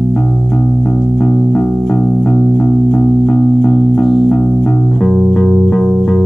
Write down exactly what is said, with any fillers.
(no speech)